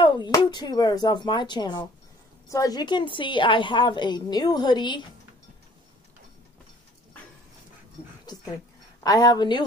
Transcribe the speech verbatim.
Hello, YouTubers of my channel. So as you can see, I have a new hoodie. Just kidding. I have a new